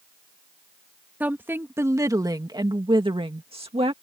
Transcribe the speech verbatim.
Something belittling and withering swept